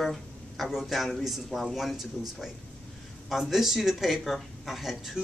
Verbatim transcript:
I wrote down the reasons why I wanted to lose weight. On this sheet of paper, I had two